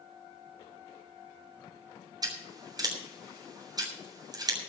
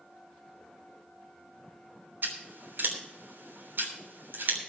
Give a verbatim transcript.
(no speech)